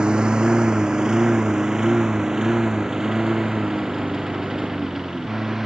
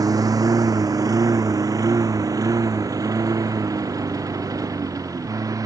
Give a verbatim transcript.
(no speech)